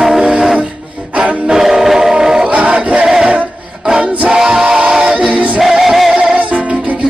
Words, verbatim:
I know I can't untie these hands.